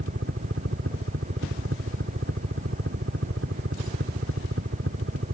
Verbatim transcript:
(no speech)